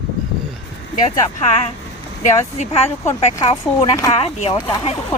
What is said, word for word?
เดี๋ยวจะพาเดี๋ยวสิพาทุกคนไปคาฟูนะคะเดี๋ยวจะให้ทุกคน